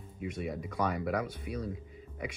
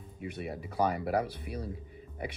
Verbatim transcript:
usually I decline, but I was feeling